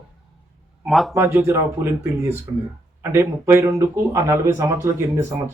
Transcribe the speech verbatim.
మహాత్మా జ్యోతిరావు పూలేని పెళ్లి చేసుకున్నది. అంటే ముప్పై రెండుకు ఆ నలభై సంవత్సరాలకి ఎనిమిది సంవత్సరాలు